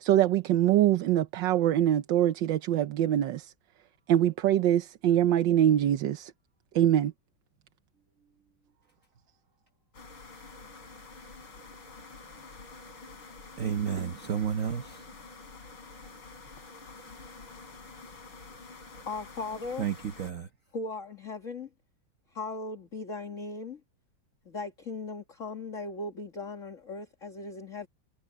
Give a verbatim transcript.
so that we can move in the power and the authority that you have given us. And we pray this in your mighty name, Jesus. Amen. Amen. Someone else? Our Father, thank you, God, who art in heaven, hallowed be thy name. Thy kingdom come, thy will be done on earth as it is in heaven.